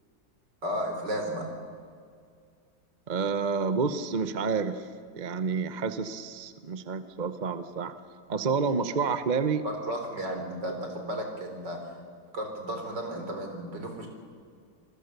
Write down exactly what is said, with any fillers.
اه افلام بقى. أه بص مش عارف، يعني حاسس مش عارف، سؤال صعب الصراحة. أصل هو لو مشروع أحلامي. فكرت ضخم يعني، انت انت خد بالك انت، فكرت الضخم ده انت البنوك مش